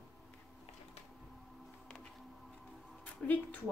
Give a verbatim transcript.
Victoire.